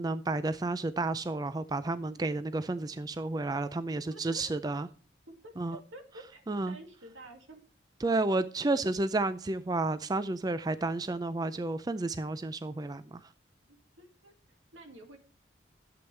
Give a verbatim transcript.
能摆个三十大寿，然后把他们给的那个份子钱收回来了，他们也是支持的。嗯嗯，三十大寿。对，我确实是这样计划，三十岁还单身的话，就份子钱要先收回来嘛。那你会